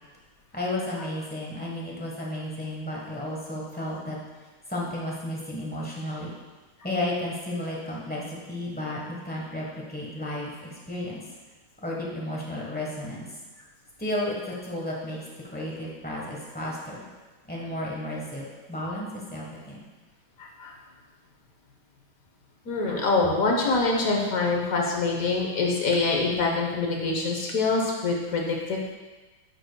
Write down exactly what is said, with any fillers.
I was amazing. I mean, it was amazing, but I also felt that something was missing emotionally. A I can simulate complexity, but it can't replicate life experience or deep emotional resonance. Still, it's a tool that makes the creative process faster and more immersive. Balance is everything. Hmm. Oh, one challenge I find fascinating is A I embedding communication skills with predictive